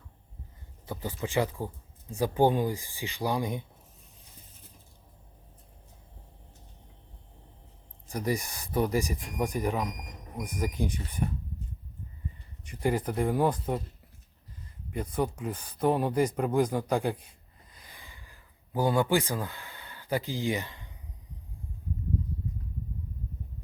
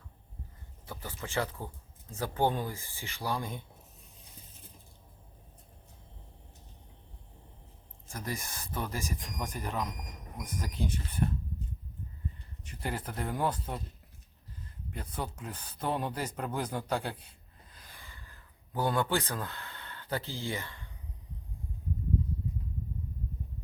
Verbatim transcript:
Тобто спочатку заповнились всі шланги. Це десь сто десять - сто двадцять грам. Ось закінчився. чотириста дев'яносто, п'ятсот плюс сто. Ну десь приблизно так, як було написано, так і є.